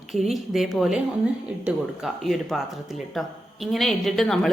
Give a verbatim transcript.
കിഴി ഇതേപോലെ ഒന്ന് ഇട്ട് കൊടുക്കുക ഈ ഒരു പാത്രത്തിൽ കേട്ടോ. ഇങ്ങനെ ഇട്ടിട്ട് നമ്മൾ